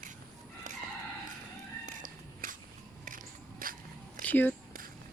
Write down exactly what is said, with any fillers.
Cute.